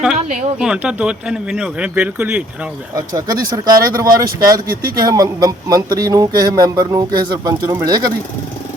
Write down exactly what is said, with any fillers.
ਨਾਲੇ ਹੋ ਗਏ। ਹੁਣ ਤਾਂ ਦੋ ਤਿੰਨ ਮਹੀਨੇ ਹੋ ਗਏ ਬਿਲਕੁਲ ਹੀ ਇਸ ਤਰ੍ਹਾਂ ਹੋ ਗਿਆ। ਅੱਛਾ, ਕਦੀ ਸਰਕਾਰੀ ਦਰਬਾਰੇ ਸ਼ਿਕਾਇਤ ਕੀਤੀ ਕਿਸੇ ਮੰਤਰੀ ਨੂੰ, ਕਿਸੇ ਮੈਂਬਰ ਨੂੰ, ਕਿਸੇ ਸਰਪੰਚ ਨੂੰ ਮਿਲੇ ਕਦੀ?